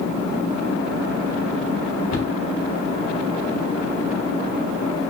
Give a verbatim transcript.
(no speech)